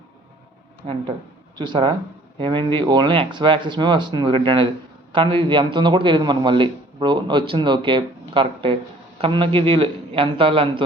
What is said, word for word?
Enter. చూసారా ఏమైంది, only XY axis మీద వస్తుంది గ్రిడ్ అనేది, కానీ ఇది ఎంత ఉందో కూడా తెలియదు మనకు. మళ్ళీ ఇప్పుడు వచ్చింది ఓకే కరెక్టే, కానీ నాకు ఇది ఎంత లెంత్